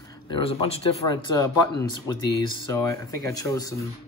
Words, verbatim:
There was a bunch of different uh, buttons with these, so I, I think I chose some